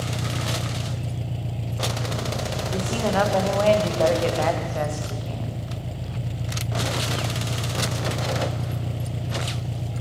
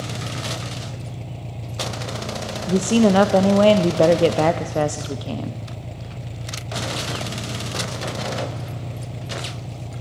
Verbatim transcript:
We've seen enough anyway, and we better get back as fast as we can.